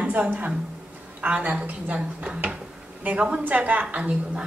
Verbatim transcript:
안전함. 아, 나도 괜찮구나. 내가 혼자가 아니구나.